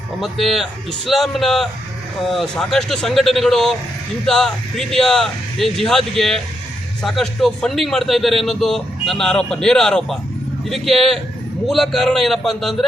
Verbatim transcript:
ಮತ್ತು ಇಸ್ಲಾಂನ ಸಾಕಷ್ಟು ಸಂಘಟನೆಗಳು ಇಂಥ ಪ್ರೀತಿಯ ಏನು ಜಿಹಾದ್ಗೆ ಸಾಕಷ್ಟು ಫಂಡಿಂಗ್ ಮಾಡ್ತಾ ಇದ್ದಾರೆ ಅನ್ನೋದು ನನ್ನ ಆರೋಪ, ನೇರ ಆರೋಪ. ಇದಕ್ಕೆ ಮೂಲ ಕಾರಣ ಏನಪ್ಪ ಅಂತಂದರೆ